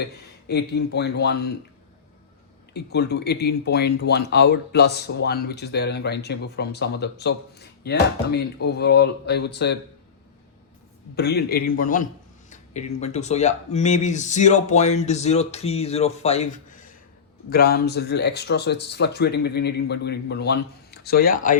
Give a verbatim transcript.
eighteen point one equal to eighteen point one out plus one, which is there in a grind chamber from some other. So yeah, I mean, overall, I would say brilliant. eighteen point one, eighteen point two. So yeah, maybe zero point zero three zero five grams, a little extra. So it's fluctuating between eighteen point two and eighteen point one. So yeah, I